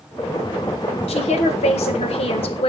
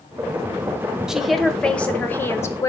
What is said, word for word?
She hid her face in her hands,